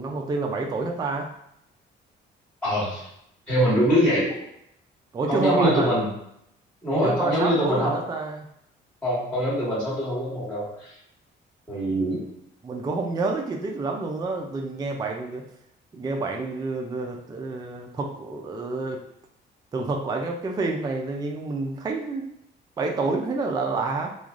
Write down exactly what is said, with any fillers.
Năm đầu tiên là bảy tuổi hả ta? Ờ, theo mình đúng lý vậy. Ủa chứ Không giống không như phải tụi là mình. Đúng Ủa rồi, không giống sáu như tụi tuổi mình là hả học. ta? Không, không giống tụi mình sáu tư không có một đâu. Thì Mình cũng không nhớ cái chi tiết lắm luôn á. Tôi nghe bạn nghe bạn ờ, ờ, thuật ờ, tường thuật lại cái cái phim này tự nhiên mình thấy bảy tuổi thấy là lạ lạ.